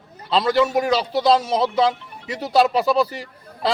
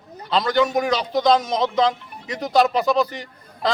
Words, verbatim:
আমরা যেমন বলি রক্তদান মহৎদান, কিন্তু তার পাশাপাশি